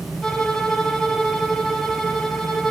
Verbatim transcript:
(no speech)